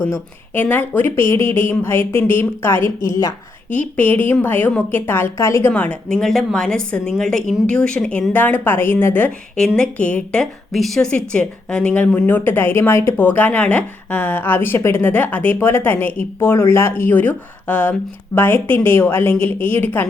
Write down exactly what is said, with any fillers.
എന്നാൽ ഒരു പേടിയുടെയും ഭയത്തിൻ്റെയും കാര്യം ഇല്ല. ഈ പേടിയും ഭയവും ഒക്കെ താൽക്കാലികമാണ്. നിങ്ങളുടെ മനസ്സ്, നിങ്ങളുടെ ഇൻറ്റ്യൂഷൻ എന്താണ് പറയുന്നത് എന്ന് കേട്ട് വിശ്വസിച്ച് നിങ്ങൾ മുന്നോട്ട് ധൈര്യമായിട്ട് പോകാനാണ് ആവശ്യപ്പെടുന്നത്. അതേപോലെ തന്നെ ഇപ്പോഴുള്ള ഈ ഒരു ഭയത്തിൻ്റെയോ അല്ലെങ്കിൽ ഈ ഒരു